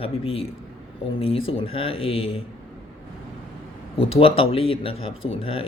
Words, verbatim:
ครับพี่ๆองค์นี้ ศูนย์ ห้า เอ ปู่ทวดเตารีดนะครับ ศูนย์ ห้า